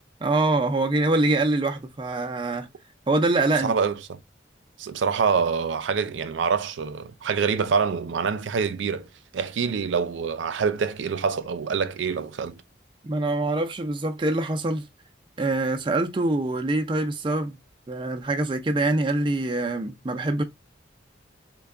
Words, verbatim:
اه هو جه، هو اللي جه قال لي لوحده، ف هو ده اللي صعب قلقني. قوي بصراحه. بس بصراحه حاجه يعني ما اعرفش، حاجه غريبه فعلا، ومعناه ان في حاجه كبيره. احكي لي لو حابب تحكي ايه اللي حصل، او قال لك ايه لو سالته. ما انا ما اعرفش بالظبط ايه اللي حصل. آه سألته ليه طيب السبب، آه الحاجة زي كده يعني، قال لي آه ما بحب